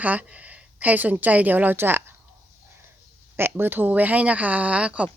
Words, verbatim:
คะใครสนใจเดี๋ยวเราจะแปะเบอร์โทรไว้ให้นะคะขอบ